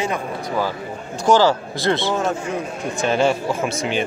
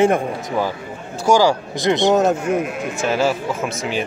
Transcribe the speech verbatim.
هنا هو تبارك الله. الكره بجوج. الكره بجوج. ثلاثة آلاف وخمسمية.